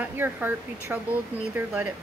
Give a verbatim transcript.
Let your heart be troubled, neither let it